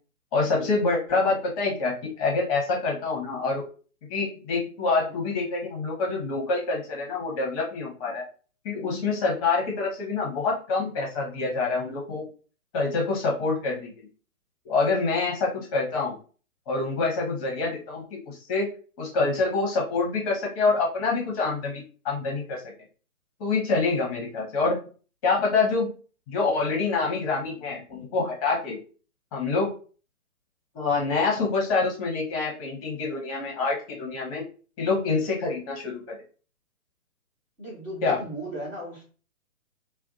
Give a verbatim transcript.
और सबसे बड़ा बात पता है क्या कि अगर ऐसा करता हूँ ना और क्योंकि देख तू आज तू भी देख रहा है कि हम लोग का जो लोकल कल्चर है ना वो डेवलप नहीं हो पा रहा है। फिर उसमें सरकार की तरफ से भी ना बहुत कम पैसा दिया जा रहा है हम लोग को कल्चर को सपोर्ट करने के लिए। तो अगर मैं ऐसा कुछ करता हूँ और उनको ऐसा कुछ जरिया देता हूँ कि उससे उस कल्चर को सपोर्ट भी कर सके और अपना भी कुछ आमदनी आमदनी कर सके, तो ये चलेगा मेरे ख्याल से। और क्या पता जो जो ऑलरेडी नामी ग्रामी है उनको हटा के हम लोग अ, नया सुपरस्टार उसमें लेके आए पेंटिंग की दुनिया में, आर्ट की दुनिया में, कि लोग इनसे खरीदना शुरू करें। देख, जो जो क्या? तू बोल रहा है ना उस